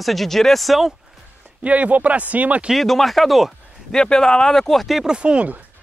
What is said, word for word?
de direção e aí vou para cima aqui do marcador. Dei a pedalada, cortei para o fundo.